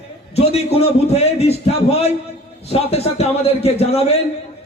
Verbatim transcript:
যদি কোনো বুথে ডিস্টার্ব হয় সাথে সাথে আমাদেরকে জানাবেন,